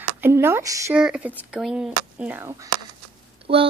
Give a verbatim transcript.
I'm not sure if it's going, no. Well,